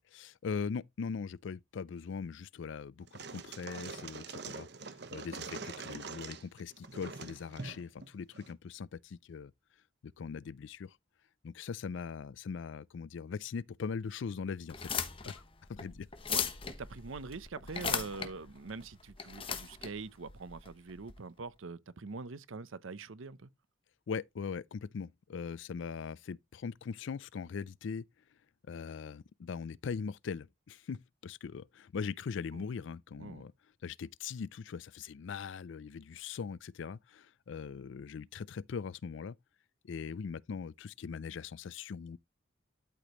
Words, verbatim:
Heu, non, non, non, j'ai pas eu pas besoin, mais juste voilà, heu, beaucoup de compresses, heu, et cetera. Heu, désinfecter tous les bourreaux, les compresses qui collent, faut les arracher, enfin tous les trucs un peu sympathiques, heu, de quand on a des blessures. Donc ça, ça m'a ça m'a, comment dire? Vacciné pour pas mal de choses dans la vie, en fait, à vrai dire. Ouais, et tu as pris moins de risques après, heu, même si tu tu voulais faire du skate ou apprendre à faire du vélo, peu importe, heu, tu as pris moins de risques quand même, ça t'a échaudé un peu? Ouais, ouais, ouais, complètement. Heu, ça m'a fait prendre conscience qu'en réalité, heu, bah, on n'est pas immortel. Parce que, heu, moi j'ai cru que j'allais mourir, hein, quand, Mmh. heu, bah, j'étais petit et tout, tu vois? Ça faisait mal, heu, il y avait du sang et cetera. Heu, j'ai eu très, très peur à ce moment-là et oui, maintenant, heu, tout ce qui est manège à sensation